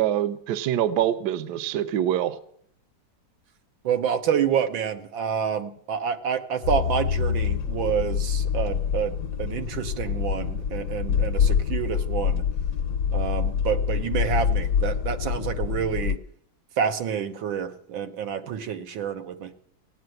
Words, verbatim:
uh, casino boat business, if you will. Well, but I'll tell you what, man, um, I, I, I thought my journey was a, a, an interesting one and, and, and a circuitous one, um, but but you may have me. That, that sounds like a really fascinating career, and, and I appreciate you sharing it with me.